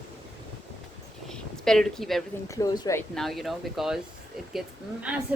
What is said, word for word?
It's better to keep everything closed right now, you know, because it gets massive